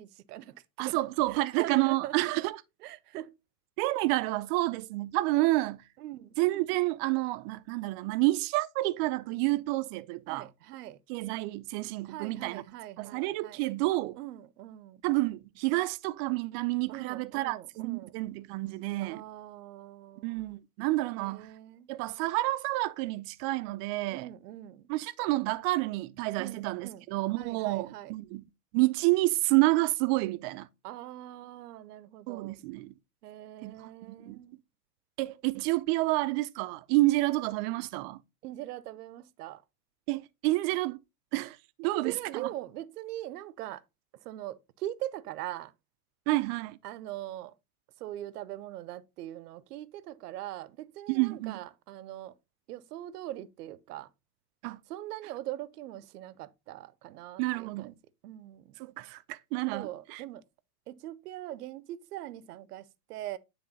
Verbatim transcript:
じかなくあ、て。そう、そう、パリ高のセネガルはそうですね。多分、うん。全然、あの、な、なんだろうな、まあ、西アフリカだと優等生というはい、か、はい。経済先進国はいみたいはいなはい扱いさはいれるはい。けど、うんうん。多分、東とか南に比うんべたらうんう全ん。然って感じで、あうん、なんだろうな、へやっぱサハラ砂漠に近いのえ。うで、んうん。まあ、首都のダカールに滞在してうんたんですけうん。ど、はいはいもう、はい。何道に砂がすごいみたいな。ああ、なるほそうでど。すね。って感へじ。え。え、エチオピアはあれですか？インジェラとか食べました？インジェラ食べました。え、インジェラどうインジェラでですか？も別になんか、その、聞いてたから、はいはい。あの、そういう食べ物だっていうのを聞いてたから、別にうんうん。なんか、あの、予想通りっていうか、あ、そんなに驚きもしなかったかなっなるほど。ていう感じ。うん。そっかそっか。なら、そう、でも、エチオピアは現地ツアーに参加して、